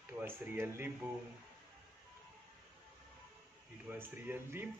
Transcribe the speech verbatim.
It was really boom. It was really